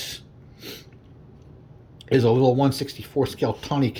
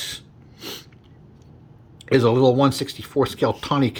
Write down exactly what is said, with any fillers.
is a little one sixty-fourth scale Tawny